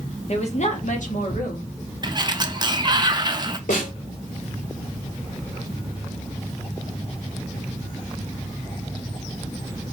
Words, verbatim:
There was not much more room.